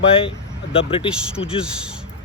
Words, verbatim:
by the British Stooges